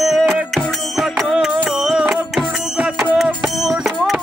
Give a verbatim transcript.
गुडुगतो गुडुगतो गुडु